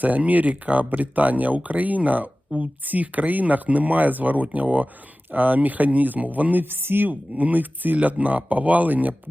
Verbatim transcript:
це Америка, Британія, Україна, у цих країнах немає зворотнього механізму. Вони всі, у них ціль одна – повалення